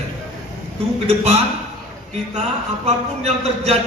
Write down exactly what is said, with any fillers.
Itu ke depan kita apapun yang terjadi